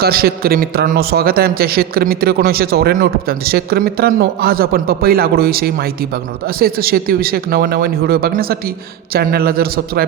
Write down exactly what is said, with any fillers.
नमस्कार शेतकरी मित्रांनो, स्वागत आहे आमच्या शेतकरी मित्र एकोणीसशे चौऱ्याण्णव यूट्यूब शेतकरी मित्रांनो, आज आपण पपई लागवडीविषयी माहिती बघणार आहोत। असेच शेतीविषयक नवनवीन व्हिडिओ बघण्यासाठी चॅनलला जर सबस्क्राईब